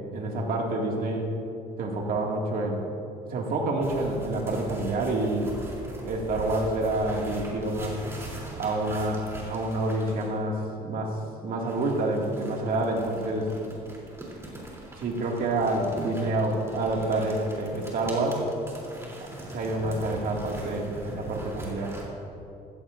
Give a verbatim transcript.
en esa parte Disney se enfocaba mucho en, se enfoca mucho en, en la parte familiar, y Star Wars era dirigido más a una, a una audiencia más, más, más adulta, de, de más edad. Entonces sí, creo que a Disney a adaptar Star Wars se ha ido más a esa parte, esa parte familiar.